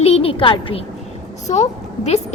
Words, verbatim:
Lee-Ni card tree. So this